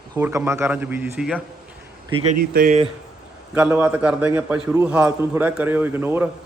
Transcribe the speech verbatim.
ਹੋਰ ਕੰਮਾਂ ਕਾਰਾਂ 'ਚ ਬਿਜੀ ਸੀਗਾ। ਠੀਕ ਹੈ ਜੀ, ਤੇ ਗੱਲਬਾਤ ਕਰ ਦਾਂਗੇ ਆਪਾਂ ਸ਼ੁਰੂ। ਹਾਲਤ ਨੂੰ ਥੋੜ੍ਹਾ ਕਰਿਓ ਇਗਨੋਰ।